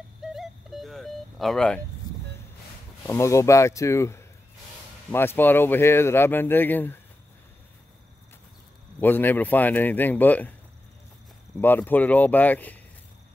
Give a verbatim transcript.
Good. All right. I'm gonna go back to my spot over here that I've been digging. Wasn't able to find anything, but I'm about to put it all back